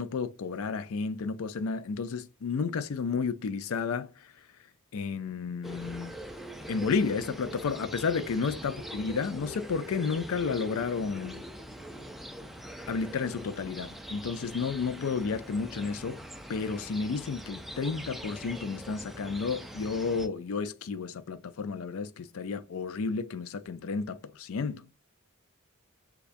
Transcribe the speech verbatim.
no puedo cobrar a gente, no puedo hacer nada. Entonces, nunca ha sido muy utilizada en, en Bolivia, esta plataforma. A pesar de que no está prohibida, no sé por qué nunca la lograron habilitar en su totalidad. Entonces, no, no puedo guiarte mucho en eso, pero si me dicen que el treinta por ciento me están sacando, yo, yo esquivo esa plataforma. La verdad es que estaría horrible que me saquen treinta por ciento.